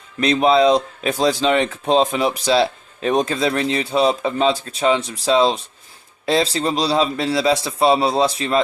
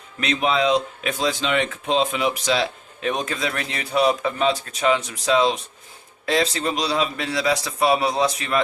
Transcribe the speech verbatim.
Meanwhile, if Liz Noreen could pull off an upset, it will give them renewed hope of mounting a challenge themselves. A F C Wimbledon haven't been in the best of form over the last few matches.